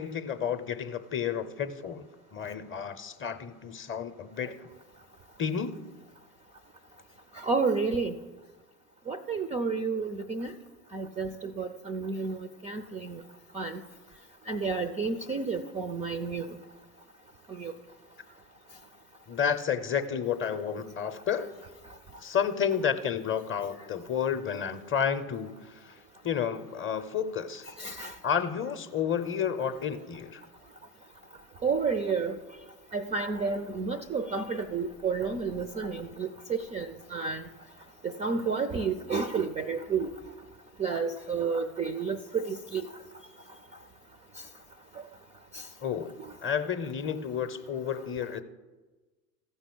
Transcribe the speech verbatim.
Thinking about getting a pair of headphones. Mine are starting to sound a bit tinny. Oh, really? What kind are you looking at? I just got some new noise cancelling ones, and they are a game changer for my mute. Commute. That's exactly what I want after. Something that can block out the world when I'm trying to, you know, uh, focus. Are yours over ear or in ear? Over here, I find them much more comfortable for longer listening sessions, and the sound quality is usually better too. Plus, uh, they look pretty sleek. Oh, I've been leaning towards over ear